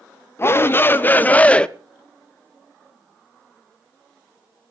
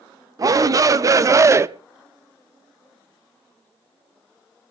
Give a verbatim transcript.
Who does this hate?